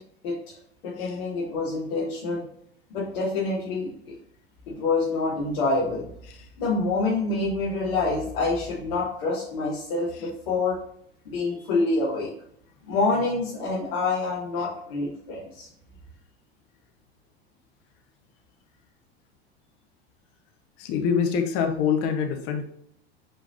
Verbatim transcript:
it pretending it was intentional, but definitely it it was not enjoyable. The moment made me realize I should not trust myself before being fully awake. Mornings and I are not great friends. Sleepy mistakes are whole kind of different